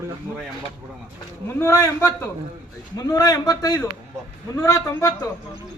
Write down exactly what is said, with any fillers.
ಮುನ್ನೂರ ಎಂಬತ್ತು, ಮುನ್ನೂರ ಎಂಬತ್ತೈದು, ಮುನ್ನೂರ ತೊಂಬತ್ತು,